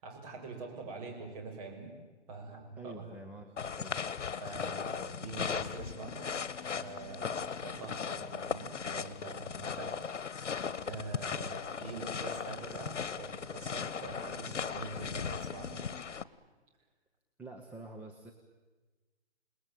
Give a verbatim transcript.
عارف حد بيطبطب عليك وكده، فاهمني؟ ف ايوه ف- فاهم قصدك ايوه. دي قشطة. آه، أتمنى أحصل على الموضوع ده. آه، في لسه قابلها بس مش عارف إيه، تسمع عنها؟ لا الصراحه بس